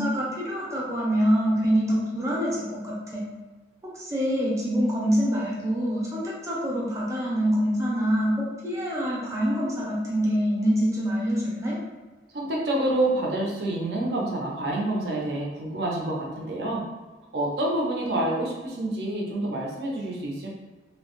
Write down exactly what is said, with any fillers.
검사가 필요하다고 하면 괜히 더 불안해질 것 같아. 혹시 기본 검진 말고 선택적으로 받아야 하는 검사나 꼭 피해야 할 과잉 검사 같은 게 있는지 좀 알려줄래? 선택적으로 받을 수 있는 검사나 과잉 검사에 대해 궁금하신 것 같은데요. 어떤 부분이 더 알고 싶으신지 좀 더 말씀해 주실 수 있을까요?